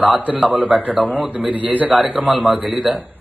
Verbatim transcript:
రాత్రి సభలు పెట్టడము మీరు చేసే కార్యక్రమాలు మాకు తెలియదా?